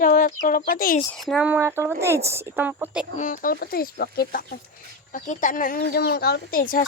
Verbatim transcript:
Kalapatis, nama kalapatis, hitam putih kalapatis, pakita pakita na ninyo mga kalapatis.